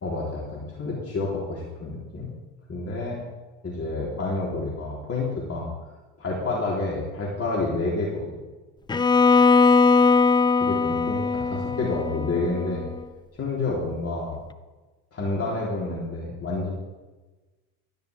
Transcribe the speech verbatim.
어 맞아. 약간 천대 지어받고 싶은 느낌? 근데 이제 바이오노블이가 포인트가 발바닥에 발가락이 네 개거든. 그게 좀 포인트야. 다섯 개도 아니고 네 갠데 심지어 뭔가 단단해 보이는데 만지